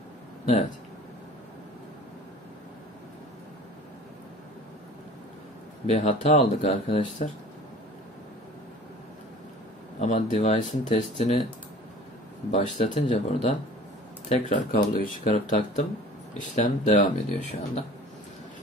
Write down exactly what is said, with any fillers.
Evet. Bir hata aldık arkadaşlar. Ama device'ın testini başlatınca buradan tekrar kabloyu çıkarıp taktım. İşlem devam ediyor şu anda.